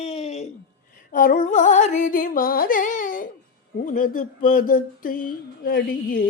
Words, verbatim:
அருள்வாரிதி மாதே உனது பதத்தை அடியே